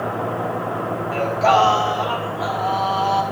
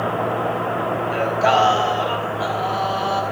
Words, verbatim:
(no speech)